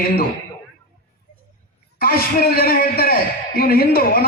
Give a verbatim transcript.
ಹಿಂದೂ. ಕಾಶ್ಮೀರದ ಜನ ಹೇಳ್ತಾರೆ ಇವನು ಹಿಂದೂ.